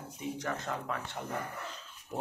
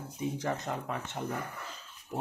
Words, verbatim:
तीन चार साल पाँच साल बाद